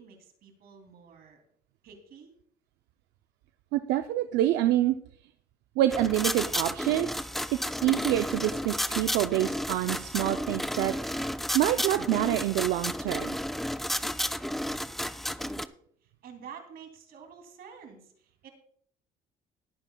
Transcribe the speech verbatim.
makes people more picky. Well, definitely. I mean, with unlimited options, it's easier to dismiss people based on small things that might not matter in the long term. And that makes total sense.